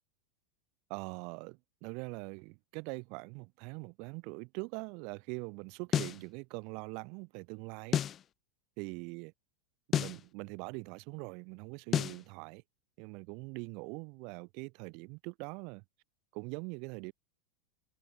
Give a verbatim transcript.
Ờ, thật ra là cách đây khoảng một tháng, một tháng rưỡi trước á, là khi mà mình xuất hiện những cái cơn lo lắng về tương lai á, thì mình mình thì bỏ điện thoại xuống rồi, mình hông có sử dụng điện thoại, nhưng mình cũng đi ngủ vào cái thời điểm trước đó là cũng giống như cái thời điểm